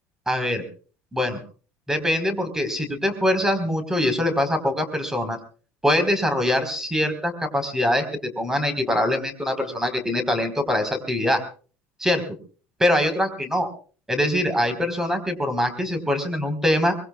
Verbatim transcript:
A ver, bueno, depende porque si tú te esfuerzas mucho, y eso le pasa a pocas personas, puedes desarrollar ciertas capacidades que te pongan equiparablemente a una persona que tiene talento para esa actividad, ¿cierto? Pero hay otras que no. Es decir, hay personas que por más que se esfuercen en un tema,